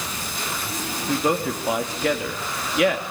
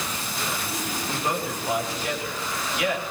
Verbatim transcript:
We both replied together, yes.